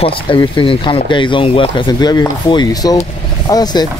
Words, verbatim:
cost everything and kind of get his own workers and do everything for you. So as I said,